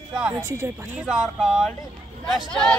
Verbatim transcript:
These are called Western